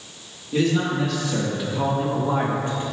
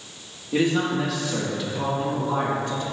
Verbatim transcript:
It is not necessary to call him a liar to